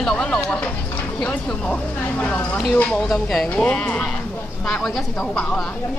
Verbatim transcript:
露一露啊！跳一跳舞，露啊！跳舞咁勁。但係我而家食到好飽啦。